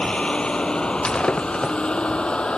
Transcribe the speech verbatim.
(no speech)